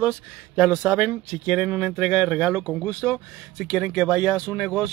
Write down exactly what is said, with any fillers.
Ya lo saben, si quieren una entrega de regalo, con gusto. Si quieren que vaya a su negocio